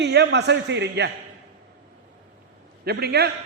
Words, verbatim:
ஏன் மசாஜ் செய்றீங்க? எப்படிங்க?